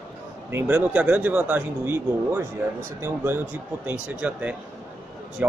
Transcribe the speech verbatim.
Lembrando que a grande vantagem do Eagle hoje é você ter um ganho de potência de até de